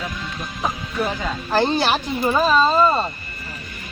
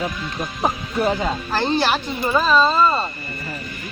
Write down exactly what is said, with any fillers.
Tắc cửa chả? Anh nhá chừng rồi đó.